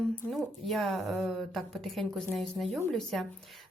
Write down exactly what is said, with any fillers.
Ну, я так потихеньку з нею знайомлюся.